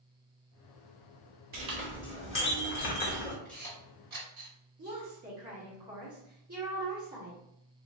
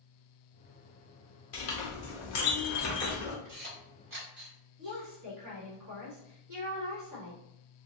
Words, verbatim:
Yes, they cried in chorus. You're on our side.